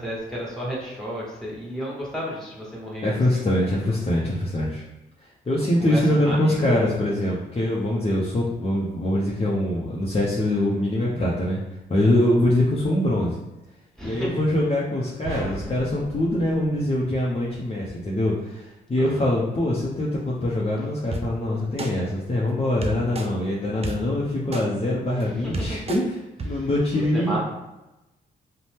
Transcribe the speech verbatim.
Parece que era só headshot, você- e eu não gostava disso, de você morrer É assim, frustrante, é frustrante, é frustrante. Eu sinto isso conversa com um jogando com os amigo. caras, por exemplo. Porque, eu- vamos dizer, eu sou. Vamos, vamos dizer que é um. No C S o mínimo é prata, né? Mas eu, eu vou dizer que eu sou um bronze. E aí eu vou jogar com os caras, os caras são tudo, né? Vamos dizer, o diamante mestre, entendeu? E eu falo, pô, você tem outra conta pra jogar? Não, os caras falam, não, você tem essa, você tem, vambora, dá nada não. E aí dá nada não, eu fico lá zero barra vinte, não dou tiro em Você ninguém. mata.